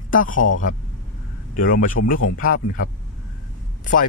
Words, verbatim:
ต้าคอครับเดี๋ยวเรามาชมเรื่องของภาพกันครับไฟ